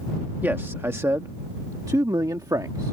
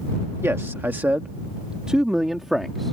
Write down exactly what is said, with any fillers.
Yes, I said. Two million francs.